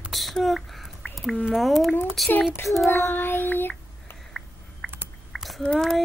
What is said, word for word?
multiply. Multiply.